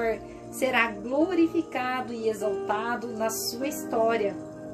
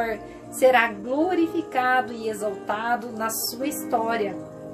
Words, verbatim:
será glorificado e exaltado na sua história.